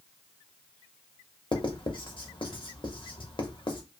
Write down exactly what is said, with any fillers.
(no speech)